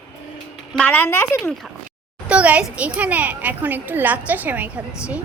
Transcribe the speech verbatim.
বারান্দা আছে, তুমি খাও। তো গাইস এখানে এখন একটু লাচ্চা সেমাই খাচ্ছি।